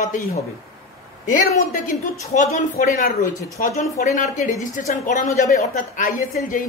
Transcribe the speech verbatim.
হবে। এর মধ্যে কিন্তু ছজন ফরেনার রয়েছে, ছজন ফরেনারকে রেজিস্ট্রেশন করানো যাবে, অর্থাৎ আইএসএল যেই